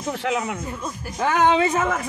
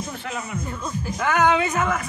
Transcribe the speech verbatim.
আমি চালাক